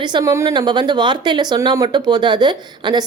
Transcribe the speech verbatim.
சரிசமம்னு நம்ம வந்து வார்த்தையில் சொன்னால் மட்டும் போதாது, அந்த